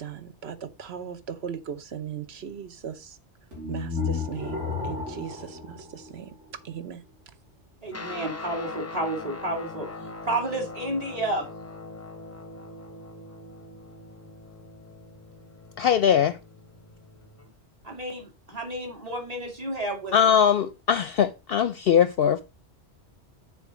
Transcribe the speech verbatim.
done by the power of the Holy Ghost and in Jesus' Master's name. In Jesus' Master's name. Amen. Amen. Powerful, powerful, powerful. Prophetess India. Hey there. I mean, how many more minutes you have with Um, I'm here for